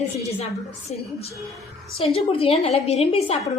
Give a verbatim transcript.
செஞ்சு சாப்பிடு செஞ்சு செஞ்சு கொடுத்தீங்கன்னா நல்லா விரும்பி சாப்பிடுவாங்க.